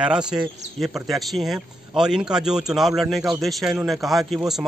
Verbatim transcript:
खैरा से ये प्रत्याशी हैं और इनका जो चुनाव लड़ने का उद्देश्य है, इन्होंने कहा कि वो